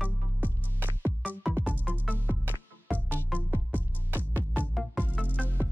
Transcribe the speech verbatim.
(no speech)